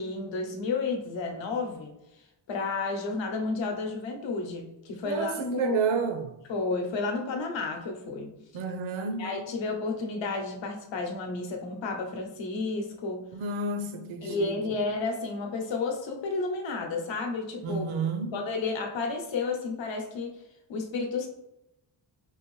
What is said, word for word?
em dois mil e dezenove para a Jornada Mundial da Juventude, que foi Nossa, lá no, que legal! Foi, foi lá no Panamá que eu fui. Uhum. E aí tive a oportunidade de participar de uma missa com o Papa Francisco. Nossa, que chique. E ele era, assim, uma pessoa super iluminada, sabe? Tipo, uhum. quando ele apareceu, assim, parece que o Espírito